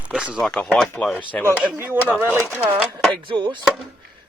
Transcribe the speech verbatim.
This is like a high flow sandwich. Look, if you want a rally car exhaust,